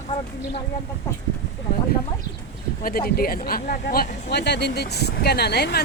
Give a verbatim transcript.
Harap din na yan basta. Wala naman. Wala din di ano. Wala din di kanan. Ayun man.